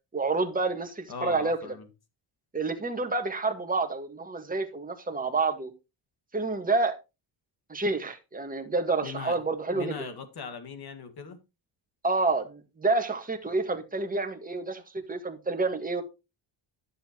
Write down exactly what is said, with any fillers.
وعروض بقى للناس تيجي تتفرج اه عليها وكده. مثلا. الاثنين دول بقى بيحاربوا بعض، او ان هم ازاي يبقوا منافسه مع بعض. الفيلم ده فشيخ يعني، بجد مين ارشحه لك، ه... برضه حلو مين جدا. هيغطي على مين يعني وكده؟ اه، ده شخصيته ايه فبالتالي بيعمل ايه، وده شخصيته ايه فبالتالي بيعمل ايه.